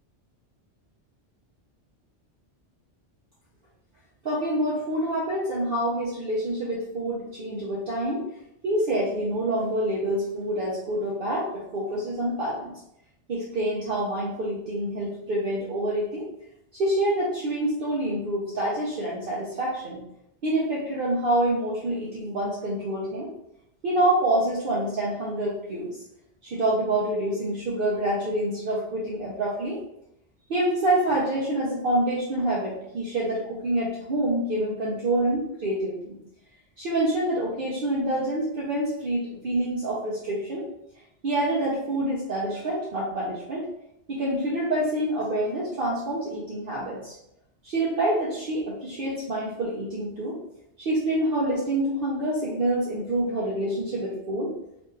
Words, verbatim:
Talking about food habits and how his relationship with food changed over time, he said he no longer labels food as good or bad but focuses on balance. He explained how mindful eating helps prevent overeating. She shared that chewing slowly improves digestion and satisfaction. He reflected on how emotional eating once controlled him. He now pauses to understand hunger cues. She talked about reducing sugar gradually instead of quitting abruptly. He emphasized hydration as a foundational habit. He shared that cooking at home gave him control and creativity. She mentioned that occasional indulgence prevents pre- feelings of restriction. He added that food is nourishment, not punishment. He concluded by saying awareness transforms eating habits. She replied that she appreciates mindful eating too. She explained how listening to hunger signals improved her relationship with food.